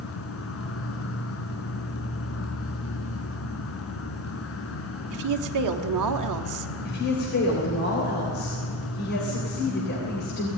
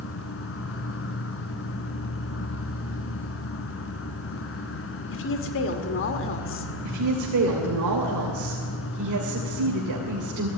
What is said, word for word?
If he has failed in all else, if he has failed in all else, he has succeeded at least in